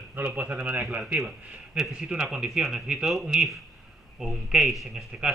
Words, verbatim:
no lo puedo hacer de manera declarativa. Necesito una condición, necesito un if o un case en este caso.